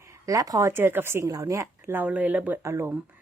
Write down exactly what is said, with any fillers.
และพอเจอกับสิ่งเหล่านี้เราเลยระเบิดอารมณ์